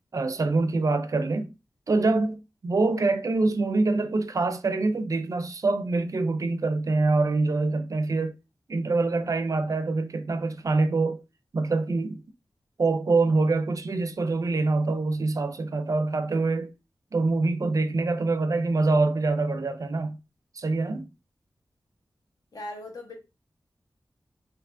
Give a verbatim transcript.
अ, सलमान की बात कर लें, तो जब वो कैरेक्टर उस मूवी के अंदर कुछ खास करेंगे तो देखना सब मिलके वोटिंग करते हैं और एंजॉय करते हैं। फिर इंटरवल का टाइम आता है तो फिर कितना कुछ खाने को, मतलब कि पॉपकॉर्न हो गया, कुछ भी जिसको जो भी लेना होता है वो उस हिसाब से खाता है, और खाते हुए तो मूवी को देखने का तुम्हें पता है कि मजा और भी ज्यादा बढ़ जाता है ना। सही है ना? यार वो तो